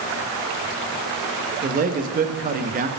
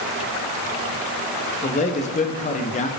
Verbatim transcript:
The leg is good cutting gap.